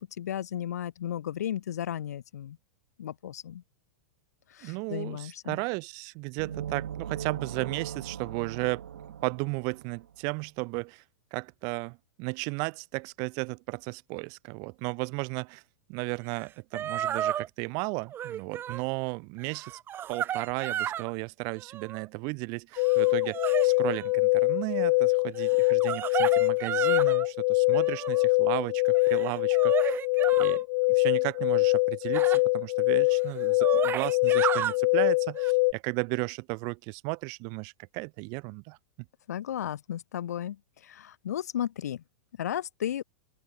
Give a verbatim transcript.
у тебя занимает много времени, ты заранее этим вопросом Ну, занимаешься? стараюсь где-то так, ну, хотя бы за месяц, чтобы уже подумывать над тем, чтобы как-то начинать, так сказать, этот процесс поиска. Вот. Но, возможно, наверное, это может даже как-то и мало, ну вот, но месяц-полтора, я бы сказал, я стараюсь себе на это выделить. В итоге скроллинг интернета, сходить, хождение по всем этим магазинам, что-то смотришь на этих лавочках, прилавочках, и, и все никак не можешь определиться, потому что вечно за- глаз ни за что не цепляется. А когда берешь это в руки и смотришь, думаешь, какая-то ерунда. Согласна с тобой. Ну, смотри, раз ты